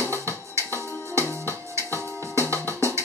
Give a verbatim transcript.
(no speech)